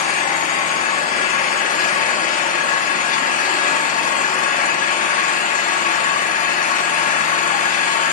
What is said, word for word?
(no speech)